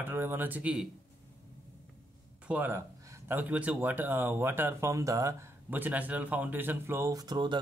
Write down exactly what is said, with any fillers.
Waterway মানে হচ্ছে কি ফোয়ারা। তারপর কি বলছে ওয়াটার ওয়াটার ফ্রম দ্য বলছে ন্যাচারাল ফাউন্টেশন ফ্লো থ্রু দ্য